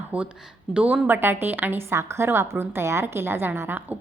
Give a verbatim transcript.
आहोत दोन बटाटे आणि साखर वापरून तयार केला जाणारा